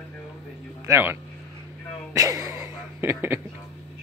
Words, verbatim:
That one.